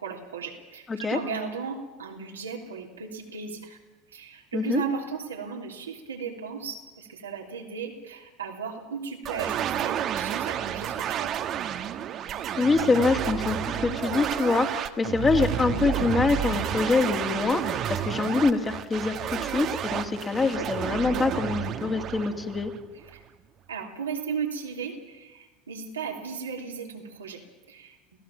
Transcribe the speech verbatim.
pour leur projet, tout en OK. gardant un budget pour les petits plaisirs. Le Mmh plus mh. important, c'est vraiment de suivre tes dépenses parce que ça va t'aider à voir où tu peux aller Oui, c'est vrai, je comprends tout ce que tu dis, tu vois? Mais c'est vrai, j'ai un peu du mal quand le projet il est loin, parce que j'ai envie de me faire plaisir tout de suite et dans ces cas-là, je sais vraiment pas comment je peux rester motivée. Alors, pour rester motivé, n'hésite pas à visualiser ton projet.